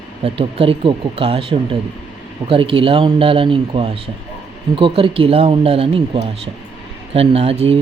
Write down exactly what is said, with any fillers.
ప్రతి ఒక్కరికి ఒక్కొక్క ఆశ ఉంటుంది. ఒకరికి ఇలా ఉండాలని ఇంకో ఆశ, ఇంకొకరికి ఇలా ఉండాలని ఇంకో ఆశ. కానీ నా జీవితం